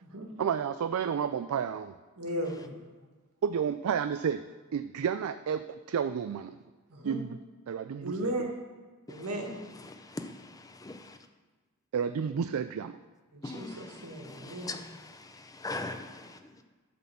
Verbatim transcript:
Ama ya so be no ho bompa ya ho. Yeah. O de bompa ya ne say edua na ekutia wo no ma no. Erade mbusa. Me. Erade mbusa edua.